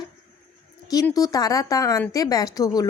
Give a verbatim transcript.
কিন্তু তারা তা আনতে ব্যর্থ হলো।